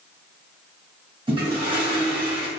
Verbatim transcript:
(no speech)